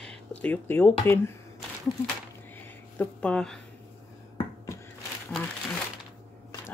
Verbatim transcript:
Tuyuk-tuyukin. Ito pa. Ah,